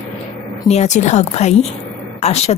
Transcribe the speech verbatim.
নিয়াজুল হক ভাই, আরশাদ